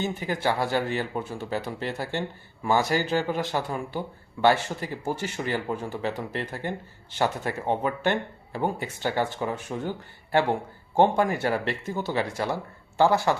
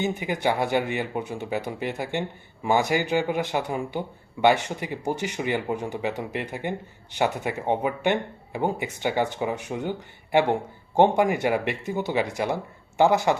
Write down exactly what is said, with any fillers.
তিন থেকে চার হাজার রিয়াল পর্যন্ত বেতন পেয়ে থাকেন। মাঝারি ড্রাইভাররা সাধারণত বাইশশো থেকে পঁচিশশো রিয়াল পর্যন্ত বেতন পেয়ে থাকেন। সাথে থাকে ওভারটাইম এবং এক্সট্রা কাজ করার সুযোগ। এবং কোম্পানির যারা ব্যক্তিগত গাড়ি চালান তারা সাধারণত